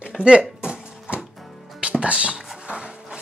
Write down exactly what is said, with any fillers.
で、ぴったし。